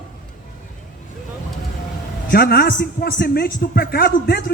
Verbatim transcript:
Já nascem com a semente do pecado dentro